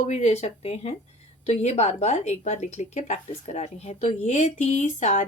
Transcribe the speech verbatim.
भी दे सकते हैं। तो ये बार बार एक बार लिख लिख के प्रैक्टिस करा रही हैं। तो ये थी सारी